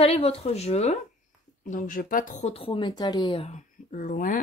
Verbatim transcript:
Installez votre jeu. Donc je vais pas trop trop m'étaler loin.